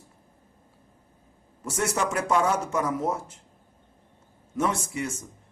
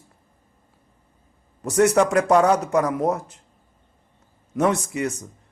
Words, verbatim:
Você está preparado para a morte? Não esqueça,